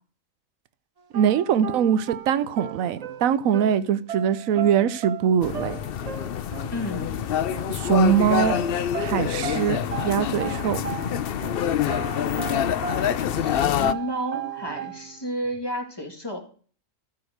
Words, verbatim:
哪种动物是单孔类？单孔类就是指的是原始哺乳类。嗯，熊猫、海狮、鸭嘴兽。熊猫、海狮、鸭嘴兽。